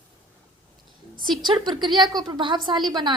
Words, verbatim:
शिक्षण प्रक्रिया को प्रभावशाली बनाना।